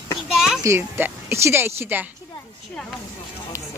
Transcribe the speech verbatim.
Bir də. Bir də. İki də, iki də. İki də.